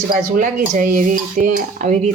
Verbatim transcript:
બાજુ લાગી જાય એવી રીતે આવી રીતે